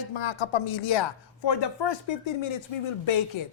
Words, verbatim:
Mga kapamilya, for the first fifteen minutes, we will bake it.